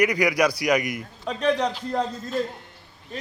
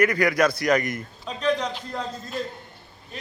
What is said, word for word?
ਜਿਹੜੀ ਫੇਰ ਜਰਸੀ ਆ ਗਈ ਅੱਗੇ ਜਰਸੀ ਆ ਗਈ ਵੀਰੇ